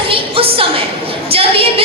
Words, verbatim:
उस समय जब ये